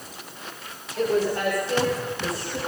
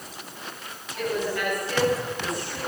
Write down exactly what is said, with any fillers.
It was as if the